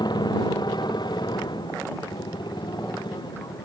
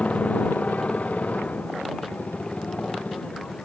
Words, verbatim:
(no speech)